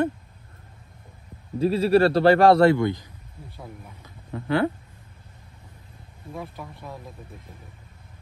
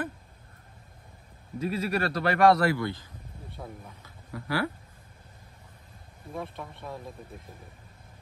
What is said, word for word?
দিকে দিকে তো ভাই পাওয়া যাইবই ইনশাআল্লাহ। হ্যাঁ দশ টাকা হলে তো দেখে